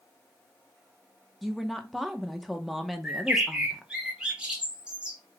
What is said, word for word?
You were not by when I told Mom and the others all about it.